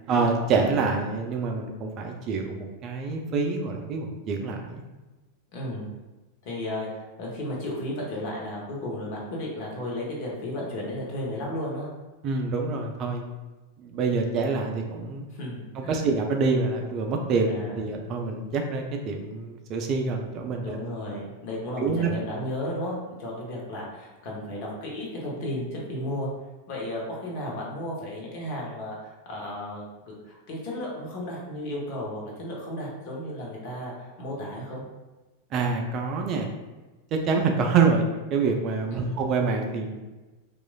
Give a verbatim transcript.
Ờ, trả lại nhưng mà mình cũng phải chịu một cái phí, gọi là, phí vận chuyển lại. Ừm, thì, ờ, ờ, khi mà chịu phí vận chuyển lại là cuối cùng rồi bạn quyết định là thôi lấy cái tiền phí vận chuyển đấy là thuê người lắp luôn, đúng không? Ừm, đúng rồi, thôi, bây giờ trả lại thì cũng không có xe đạp để đi mà lại vừa mất tiền À. thì giờ thôi mình dắt ra cái tiệm sửa xe gần chỗ mình đi. Đúng rồi, đây cũng là một trải nghiệm đáng nhớ, đúng không? Cho cái việc là cần phải đọc kỹ cái thông tin trước khi mua. Vậy, ờ, có khi nào bạn mua phải những cái hàng mà, ờ, c cái chất lượng nó không đạt như yêu cầu hoặc là chất lượng không đạt giống như là người ta mô tả hay không? À, có nha, chắc chắn là có rồi. Cái việc mà mua Ừm. qua mạng thì